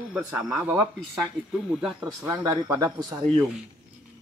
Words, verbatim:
Bersama bahwa pisang itu mudah terserang daripada fusarium.